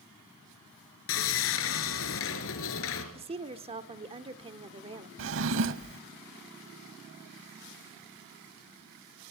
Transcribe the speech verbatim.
He seated herself on the underpinning of the railing.